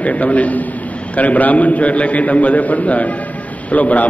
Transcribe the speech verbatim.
કે તમને કારણ બ્રાહ્મણ છો એટલે કંઈ તમે બધે ફરતા પેલો બ્રાહ્મણ